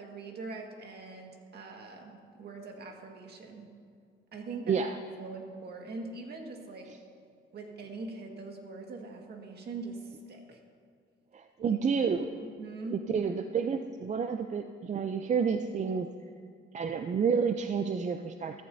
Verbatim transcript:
redirect and uh, words of affirmation. I think that Yeah. is so important. Even just like with any kid, those words of affirmation just stick. They Like, do. They hmm do. The biggest one of the big you know, you hear these things and it really changes your perspective.